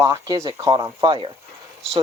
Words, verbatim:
block is, it caught on fire.